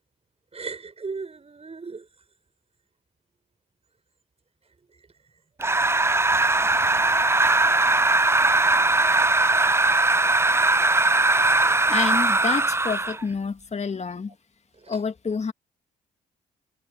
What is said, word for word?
And that's perfect note for a long over two